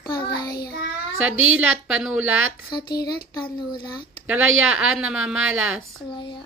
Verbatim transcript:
Palaya. Sa dilat panulat. Sa dilat panulat. Kalayaan namamalas. Kalayaan.